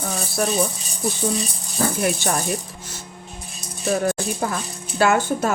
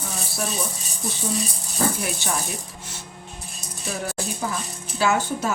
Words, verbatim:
सर्व पुसून घ्यायच्या आहेत. तर ही पहा, डाळसुद्धा